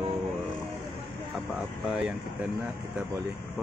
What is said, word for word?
apa-apa yang kita nak kita boleh